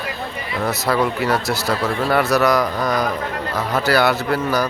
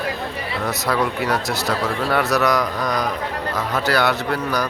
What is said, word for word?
ছাগল কেনার চেষ্টা করবেন। আর যারা হাটে আসবেন না